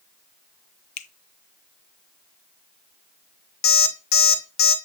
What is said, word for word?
(no speech)